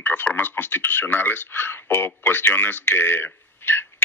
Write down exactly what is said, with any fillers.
reformas constitucionales o cuestiones que